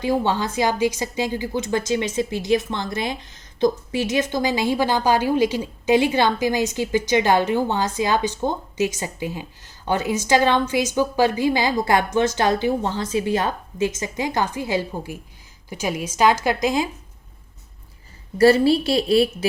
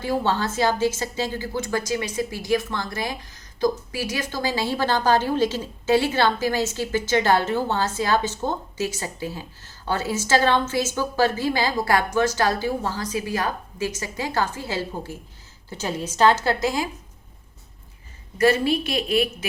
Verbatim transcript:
हूँ वहाँ से आप देख सकते हैं, क्योंकि कुछ बच्चे मेरे से पीडीएफ मांग रहे हैं, तो पीडीएफ तो मैं नहीं बना पा रही हूँ, लेकिन टेलीग्राम पे मैं इसकी पिक्चर डाल रही हूँ, वहाँ से आप इसको देख सकते हैं। और इंस्टाग्राम फेसबुक पर भी मैं वोकैब वर्ड्स डालती हूँ, वहाँ से भी आप देख सकते हैं, काफ़ी हेल्प होगी। तो चलिए स्टार्ट करते हैं। गर्मी के एक दिन